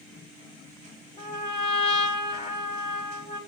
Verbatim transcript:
(no speech)